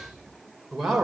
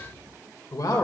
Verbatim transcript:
Wow.